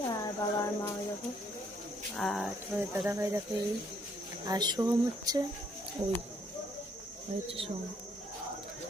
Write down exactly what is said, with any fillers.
আর বাবা আর মা যাবো। আর তোমাদের দাদাভাই দেখো এই, আর সোহম হচ্ছে ওই হচ্ছে সোহম।